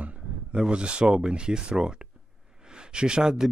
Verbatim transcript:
There was a sob in his throat. She shut the